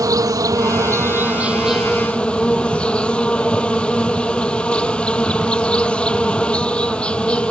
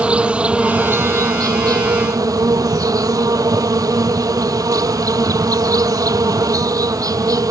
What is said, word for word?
(no speech)